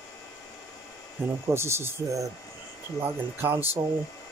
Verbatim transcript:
And of course, this is for to log in the console.